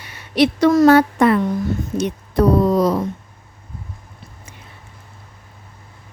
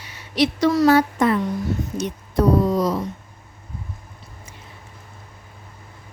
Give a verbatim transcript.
itu matang gitu.